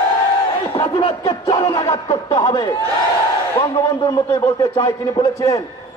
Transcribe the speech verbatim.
এই ফাঁসিবাদকে চরম আঘাত করতে হবে। বঙ্গবন্ধুর মতোই বলতে চাই, তিনি বলেছিলেন